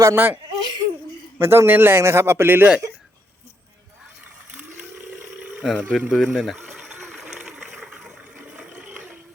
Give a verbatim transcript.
บ้านมากมันต้องเน้นแรงนะครับเอาไปเรื่อยๆเออบื้นๆเลยนะ